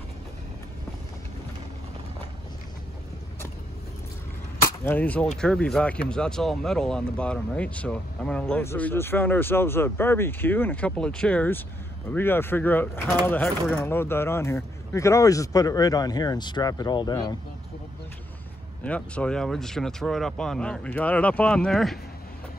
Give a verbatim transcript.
Yeah, these old Kirby vacuums, that's all metal on the bottom, right? So I'm gonna load right, this So we up. just found ourselves a barbecue and a couple of chairs, but we gotta figure out how the heck we're gonna load that on here. We could always just put it right on here and strap it all down. Yep, so yeah, we're just gonna throw it up on there. We got it up on there.